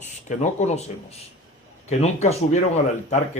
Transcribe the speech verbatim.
que no conocemos, que nunca subieron al altar, que